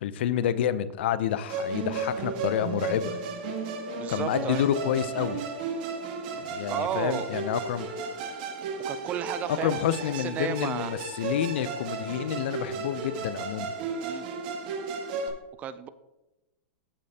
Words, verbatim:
الفيلم ده جامد، قعد يضح... يضحكنا بطريقة مرعبة. كان بالظبط مأدي دوره ايوه. كويس قوي، يعني فاهم اه يعني اكرم وكانت كل حاجه اكرم فاهم حسني تحس من ان هي ضمن ما الممثلين الكوميديين اللي انا بحبهم جدا عموما. وكانت